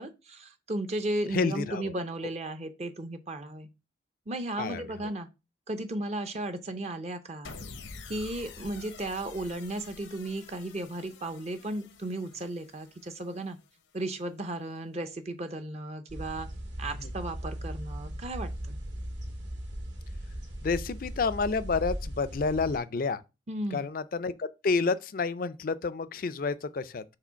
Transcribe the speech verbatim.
तुमचे जे हेल्दी नियम तुम्ही राहावं. हो, बनवलेले आहेत, ते तुम्ही पाळावे. मग ह्यामध्ये पाळावे. बघा हो. ना, कधी तुम्हाला अशा अडचणी आल्या का, की म्हणजे त्या ओलांडण्यासाठी तुम्ही काही व्यावहारिक पावले पण तुम्ही उचलले का? की जसं बघा ना, रिश्वत धारण, रेसिपी बदलणं किंवा हं. ॲप्सचा वापर करणं, काय वाटतं? रेसिपी तर आम्हाला बऱ्याच बदलायला लागल्या. हं. कारण आता नाही का तेलच नाही म्हटलं तर मग शिजवायचं कशात?